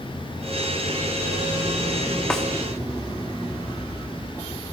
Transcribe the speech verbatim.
(no speech)